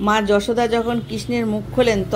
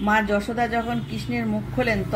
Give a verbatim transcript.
মা যশোদা যখন কৃষ্ণের মুখ খোলেন